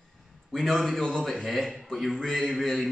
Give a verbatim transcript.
We know that you'll love it here, but you really, really